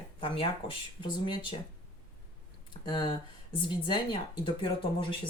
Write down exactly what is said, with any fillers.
tam jakoś, rozumiecie, z widzenia i dopiero to może się